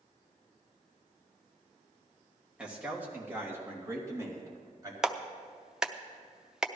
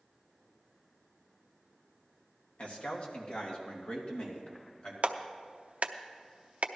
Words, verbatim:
As scouts and guides were in great demand, a